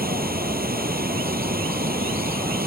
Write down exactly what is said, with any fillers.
(no speech)